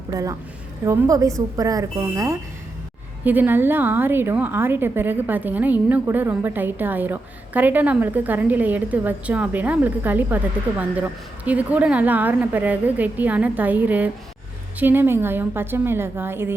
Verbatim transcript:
சாப்பிடலாம். ரொம்பவே சூப்பராக இருக்குங்க. இது நல்லா ஆறிடும். ஆறிட்ட பிறகு பார்த்திங்கன்னா இன்னும் கூட ரொம்ப டைட்டாக ஆயிரும். கரெக்டாக நம்மளுக்கு கரண்டியில் எடுத்து வச்சோம் அப்படின்னா நம்மளுக்கு களி பதத்துக்கு வந்துடும். இது கூட நல்லா ஆறின பிறகு கெட்டியான தயிர், சின்ன வெங்காயம், பச்சை மிளகாய் இது